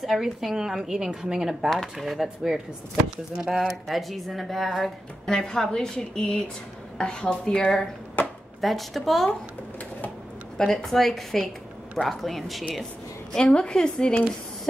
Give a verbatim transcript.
Everything I'm eating coming in a bag today. That's weird because the fish was in a bag, veggies in a bag. And I probably should eat a healthier vegetable, but it's like fake broccoli and cheese. And look who's eating so